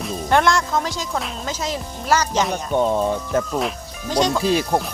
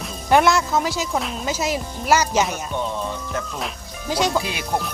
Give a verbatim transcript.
แล้วรากเขาไม่ใช่คนไม่ใช่รากใหญ่อะแต่ปลูกบนที่